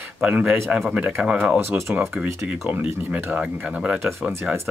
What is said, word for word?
weil dann wäre ich einfach mit der Kameraausrüstung auf Gewichte gekommen, die ich nicht mehr tragen kann. Aber dadurch, dass wir uns hier als